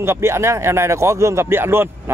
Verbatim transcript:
Gập điện nhé, em này là có gương gập điện luôn.